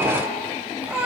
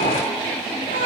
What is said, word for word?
(no speech)